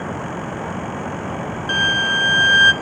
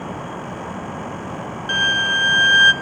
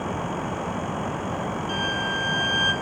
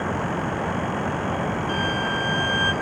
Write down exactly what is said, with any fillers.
(no speech)